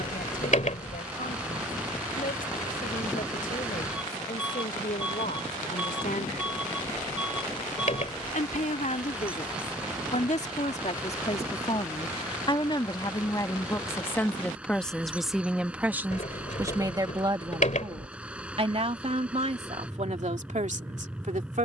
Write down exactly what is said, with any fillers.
And pay a round of visits. When this horseback was placed before me, I remembered having read in books of sensitive persons receiving impressions which made their blood run cold. I now found myself one of those persons for the first